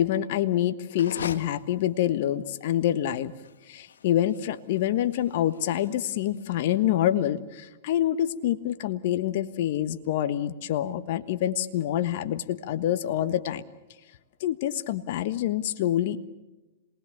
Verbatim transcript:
everyone I meet feels unhappy with their looks and their life. Even from even when from outside they seem fine and normal, I notice people comparing their face, body, job, and even small habits with others all the time. I think this comparison slowly